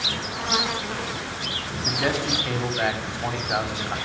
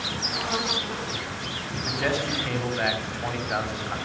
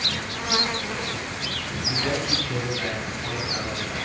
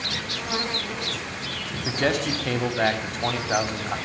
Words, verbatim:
Suggest you table that twenty thousand times.